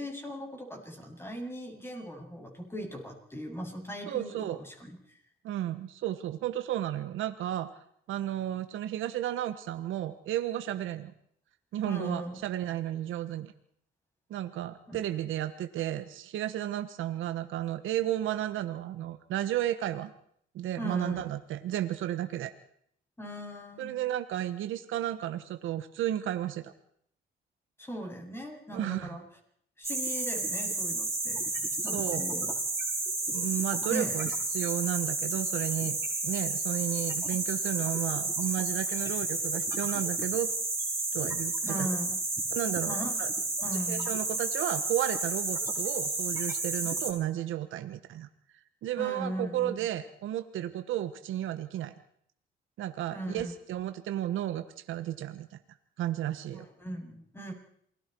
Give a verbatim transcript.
英小の子とかってさ、第二言語の方が得意とかっていう、まあそのタイピそうングとかもしそかね。う。うん、そうそう。ほんとそうなのよ。なんか、あのーその東田直樹さんも英語が喋れんの。日本語はうんうん。喋れないのに上手に。なんか、テレビでやってて、東田直樹さんが、なんかあの、英語を学んだのは、あの、ラジオ英会話でう学んだんだっんて。全部それだけで。うん。うそれん。でなんか、イギリスかなんかの人と普通に会話してた。そうだよね。なんかだから、不思議だよね、そういうのって。多分、そう。うんまあ、努力はね。必要なんだけど、それに、ね、それに勉強するのはまあ、同じだけの労力が必要なんだけど、とは言っうてたけど。ん。なんだろう、なんか、まあ、う自閉症の子ん。たちは壊れたロボットを操縦してるのと同じ状態みたいな。自う分は心ん。で思ってることを口にはできない。なんか、うイエスってん。思ってても脳が口から出ちゃうみたいな感じらしいよ。うん。うん。